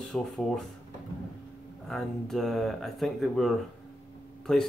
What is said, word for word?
so forth. And uh, I think that we're placing